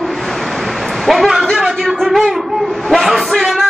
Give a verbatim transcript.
وبعثرت القبور وحصل ما